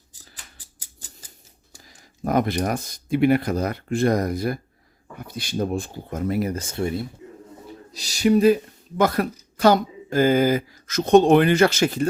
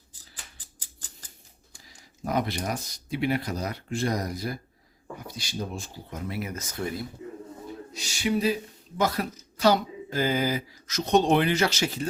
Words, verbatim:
Ne yapacağız? Dibine kadar güzelce, hafif dişinde bozukluk var. Ben yine de sıkı vereyim. Şimdi bakın tam e, şu kol oynayacak şekilde